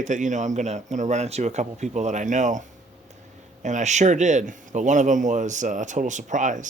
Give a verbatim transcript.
that, you know, I'm gonna gonna run into a couple people that I know, and I sure did. But one of them was uh, a total surprise.